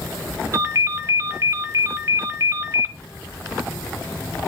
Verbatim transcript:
(no speech)